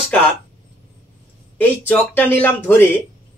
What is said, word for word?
নমস্কার, এই চকটা নিলাম ধরে